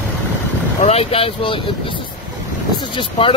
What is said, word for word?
All right, guys. Well, this is this is just part of